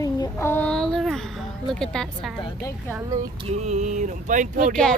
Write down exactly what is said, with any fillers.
Bring it all around. Look at that side. Look at